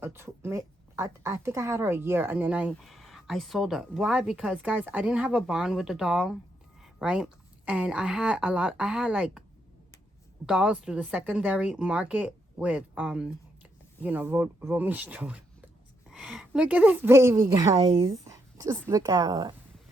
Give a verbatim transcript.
a two, I, I think I had her a year, and then I, I sold her. Why? Because, guys, I didn't have a bond with the doll, right? And I had a lot, I had, like, dolls through the secondary market with, um, you know, Ro Romy Strode. Look at this baby, guys. Just look at her.